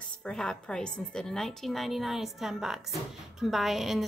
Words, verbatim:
bucks for half price. Instead of nineteen ninety-nine, it's ten bucks. You can buy it in the